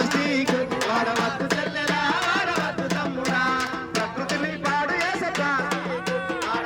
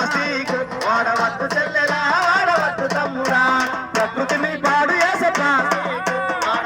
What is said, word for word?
వాడవద్దు చెల్లెలా వాడవద్దు తమ్ముడా ప్రకృతిని పాడు చేసట